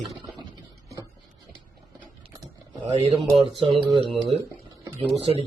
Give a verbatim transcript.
ആയിരം വാട്ട്സാണ് ഇത് വരുന്നത്. ജ്യൂസ് അടി